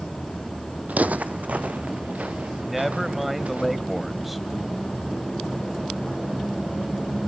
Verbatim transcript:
Never mind the leghorns.